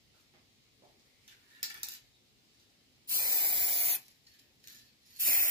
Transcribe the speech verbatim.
(no speech)